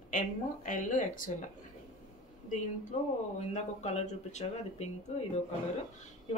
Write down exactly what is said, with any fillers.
M L XL. దీంట్లో ఇందాక ఒక కలర్ చూపించాగా అది పింక్, ఇదో కలర్.